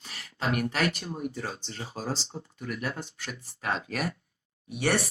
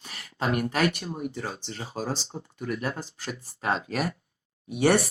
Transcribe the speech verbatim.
Pamiętajcie, moi drodzy, że horoskop, który dla Was przedstawię, jest